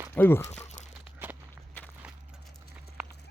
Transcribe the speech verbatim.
아이고.